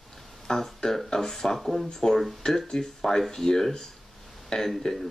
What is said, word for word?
After a vacuum for thirty-five years, and then